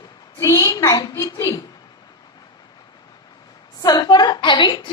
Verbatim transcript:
three ninety-three. Sulfur having